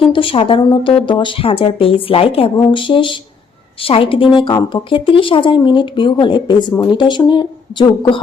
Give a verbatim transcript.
কিন্তু সাধারণত দশ হাজার পেজ লাইক এবং শেষ ষাট দিনে কমপক্ষে ত্রিশ হাজার মিনিট ভিউ হলে পেজ মনিটাইজেশনের যোগ্য